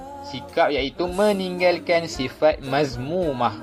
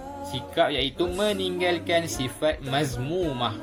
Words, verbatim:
sikap iaitu meninggalkan sifat mazmumah.